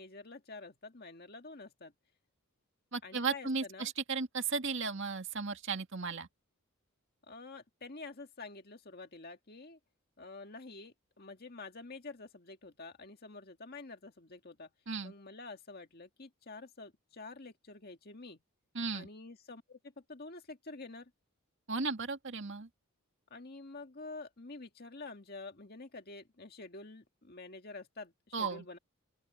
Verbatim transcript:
मेजरला चार असतात, मायनरला दोन असतात. मग आणि तेव्हा काय तुम्ही असतं ना स्पष्टीकरण कसं दिलं मग समोरच्यानी तुम्हाला? अ, त्यांनी असंच सांगितलं सुरुवातीला, की अ, नाही म्हणजे माझा मेजरचा सब्जेक्ट होता आणि समोरच्याचा मायनरचा सब्जेक्ट होता. हं, मग मला असं वाटलं, की चार स चार लेक्चर घ्यायचे मी हं. आणि समोरचे फक्त दोनच लेक्चर घेणार. हो ना, बरोबर आहे मग. आणि मग अ, मी विचारलं आमच्या म्हणजे नाही का ते शेड्यूल मॅनेजर असतात, शेड्यूल हो. बनवतात.